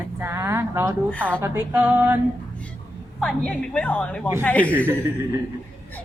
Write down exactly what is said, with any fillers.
จ้ารอดูต่อกันไปก่อนฝันยังนึกไม่ออกเลยบอกให้